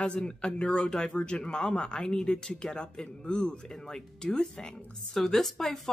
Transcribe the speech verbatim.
as an, a neurodivergent mama, I needed to get up and move and like do things. So this by far